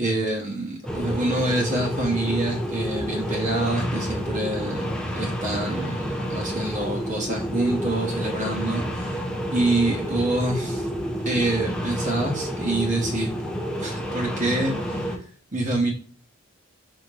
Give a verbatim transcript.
Eh, uno de esas familias que bien pegadas, que siempre están haciendo cosas juntos, celebrando, y vos eh, pensás y decís, ¿por qué mi familia